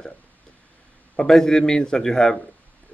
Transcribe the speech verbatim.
But basically it means that you have